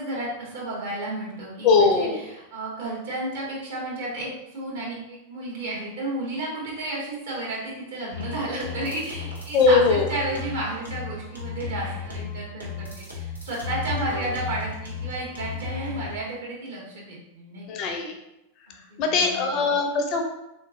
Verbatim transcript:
घरात असं बघायला मिळतं, की हो. म्हणजे अ, घरच्यांच्या पेक्षा म्हणजे आता एक सून आणि एक मुलगी आहे, तर मुलीला कुठेतरी अशीच सवय राहते तिचं लग्न झालं तरी ती हो, हो. सासरच्या ऐवजी माहेरच्या गोष्टीमध्ये जास्त इंटरफेअर करते. स्वतःच्या मर्यादा पाळत नाही किंवा इतरांच्याही मर्यादेकडे ती लक्ष देत नाही, नाही का? नाही. अगदीच मग ते बरोबर अ, बोललात. कसं